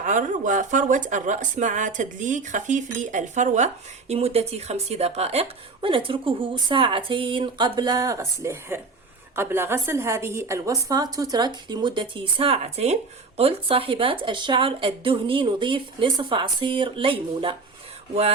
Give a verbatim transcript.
وفروة الرأس مع تدليك خفيف للفروة لمدة خمس دقائق، ونتركه ساعتين قبل غسله. قبل غسل هذه الوصفة تترك لمدة ساعتين. قلت صاحبات الشعر الدهني نضيف نصف عصير ليمونة.